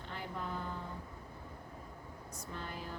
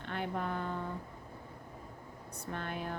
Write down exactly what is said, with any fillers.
Eyeball. Smile.